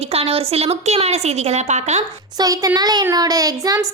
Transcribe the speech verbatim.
இதுக்கான ஒரு சில முக்கியமான செய்திகளை பார்க்கலாம். ஸோ இத்தனை நாள் என்னோட எக்ஸாம்ஸ்